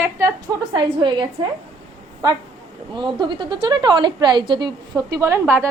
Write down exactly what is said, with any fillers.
একটা ছোট সাইজ হয়ে গেছে, বাট মধ্যবিত্তদের জন্য এটা অনেক প্রাইস। যদি সত্যি বলেন বাজার